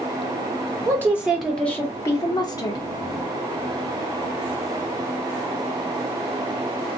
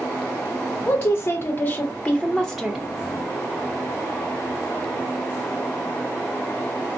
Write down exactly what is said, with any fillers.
What do you say to a dish of beef and mustard?